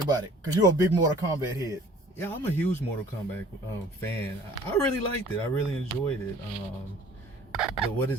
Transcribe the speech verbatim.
about it, because you're a big Mortal Kombat head. Yeah, I'm a huge Mortal Kombat um, fan. I, I really liked it. I really enjoyed it. Um, the, what is